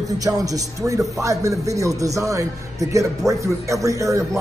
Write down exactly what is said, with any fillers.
Breakthrough Challenge is three to five minute videos designed to get a breakthrough in every area of life.